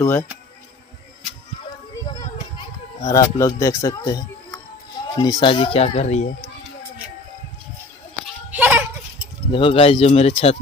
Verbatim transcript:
है और आप लोग देख सकते हैं निशा जी क्या कर रही है। देखो गाइस जो मेरे छत